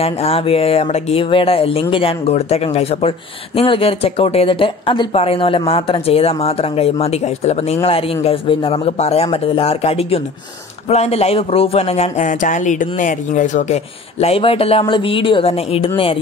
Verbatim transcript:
ഞാൻ ആ നമ്മുടെ ഗീവ് വേയുടെ ലിങ്ക് ഞാൻ കൊടുത്തേക്കാം ഗൈസ്. അപ്പോൾ നിങ്ങൾ കയറി ചെക്കൗട്ട് ചെയ്തിട്ട് അതിൽ പറയുന്ന പോലെ മാത്രം ചെയ്താൽ മാത്രം കൈ മതി ഗൈസ്. അപ്പോൾ നിങ്ങളായിരിക്കും ഗൈസ് വിന്നർ. നമുക്ക് പറയാൻ പറ്റത്തില്ല ആർക്ക് അടിക്കുന്നു. അപ്പോൾ അതിൻ്റെ ലൈവ് പ്രൂഫ് തന്നെ ഞാൻ ചാനലിൽ ഇടുന്നതായിരിക്കും ഗൈസ്. ഓക്കെ, ലൈവായിട്ടല്ല, നമ്മൾ വീഡിയോ തന്നെ ഇടുന്നതായിരിക്കും.